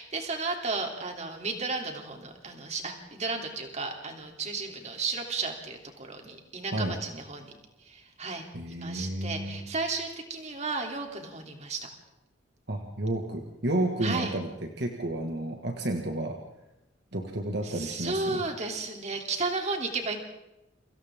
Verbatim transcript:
でその後あのミッドランドの方のあのあミッドランドっていうかあの中心部のシュロプシャーっていうところに田舎町の方に、はいはい、いまして、最終的にはヨークの方にいました。あ、ヨークヨークのあたりって結構、はい、あのアクセントが独特だったりしますね。そうですね、北の方に行けば